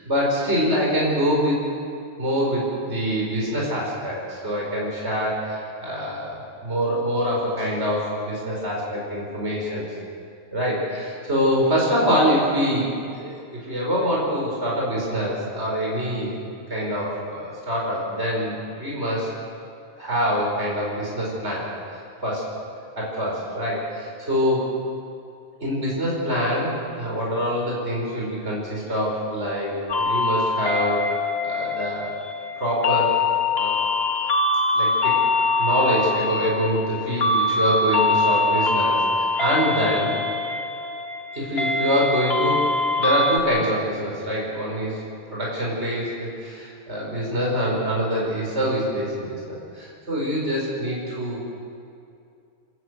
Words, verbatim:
but still I can go with more with the business aspect, so I can share uh, more more of a kind of business aspect informations, right? So first of all, if we if we ever want to start a business or any kind of uh, startup, then we must have a kind of business plan first, at first, right? So in business plan, uh, what are all the things will be consist of, like you must have uh, the proper uh, like tech knowledge about, about the field which you are going to start business. And then if, if you are going to, there are two kinds of business, right? One is production based uh, business and another is service based business. So you just need to